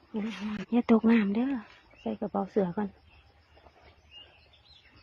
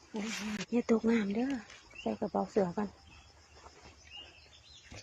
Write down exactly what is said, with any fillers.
อย่าตกน้ำเด้อใส่กระเป๋าเสือก่อน